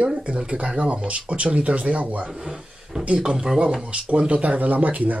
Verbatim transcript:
en el que cargábamos ocho litros de agua y comprobábamos cuánto tarda la máquina